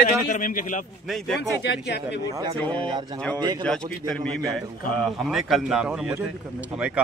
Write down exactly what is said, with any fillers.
तरमीम के खिलाफ नहीं, देखो जो जज की तरमीम है, हमने कल नाम दिया था, हमें